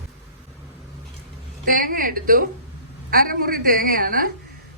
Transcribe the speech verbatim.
തേങ്ങ എടുത്തു, അരമുറി തേങ്ങയാണ്.